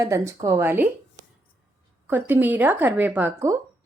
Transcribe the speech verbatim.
దంచుకోవాలి. కొత్తిమీర, కరివేపాకు